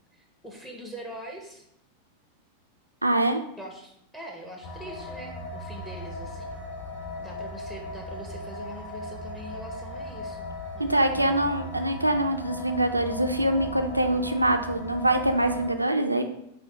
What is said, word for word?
O fim dos heróis, Ah, é? eu acho, é, eu acho triste, né? O fim deles, assim. Dá pra você, dá para você fazer uma reflexão também em relação a isso. Então, é que eu não, eu não entendo muito dos Vingadores. O filme, quando tem Ultimato, não vai ter mais Vingadores aí?